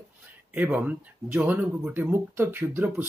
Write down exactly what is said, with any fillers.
एवं जोहन को गोटे मुक्त क्षुद्र